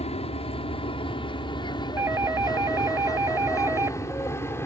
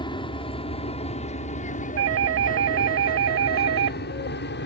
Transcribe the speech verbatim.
(no speech)